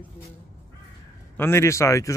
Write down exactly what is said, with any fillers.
Вони рішають.